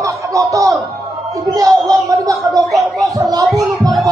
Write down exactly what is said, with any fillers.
Mga doktor, ibigay ako ang mga doktor mo sa labo ng